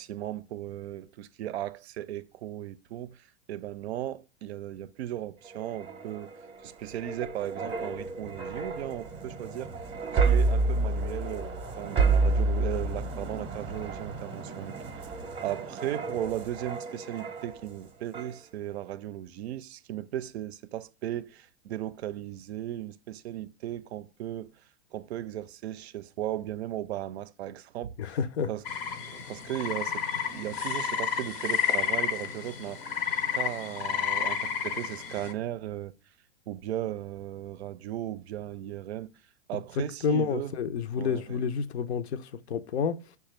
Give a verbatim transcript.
maximum pour euh, tout ce qui est acte, c'est écho et tout. Et ben non, il y a, il y a plusieurs options. On peut se spécialiser par exemple en rythmologie ou bien on peut choisir tout ce qui est un peu manuel, euh, comme la, radiolo- euh, la, pardon, la cardiologie interventionnelle. Après, pour la deuxième spécialité qui me plaît, c'est la radiologie. Ce qui me plaît, c'est cet aspect délocalisé, une spécialité qu'on peut, qu'on peut exercer chez soi ou bien même aux Bahamas, par exemple. Parce, parce qu'il y a, cette- il y a toujours cet aspect de télétravail. Le radiologue n'a qu'à interpréter ses scanners euh, ou bien euh, radio ou bien I R M. Après, s'il Exactement, veut, c'est- je voulais, je ouais, voulais juste rebondir sur ton point.